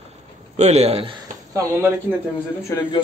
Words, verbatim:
Böyle yani. Tamam, onların ikini de temizledim. Şöyle bir göster.